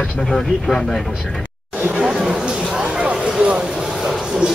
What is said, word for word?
の方にご案内申し上げます。